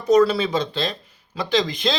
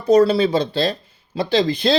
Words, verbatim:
ಪೌರ್ಣಮಿ ಬರುತ್ತೆ ಮತ್ತು ವಿಶೇಷ